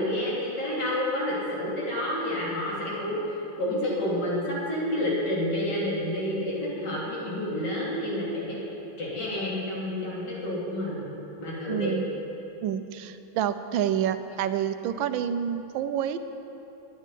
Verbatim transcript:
nghe đi tới đâu có lịch sử tới đó, và họ sẽ cũng, cũng sẽ cùng mình sắp xếp cái lịch trình cho gia đình đi để thích hợp với những người lớn hay là trẻ trẻ em trong trong cái tour của mình. Bà thử đi. Ừ. Được thì tại vì tôi có đi Phú Quý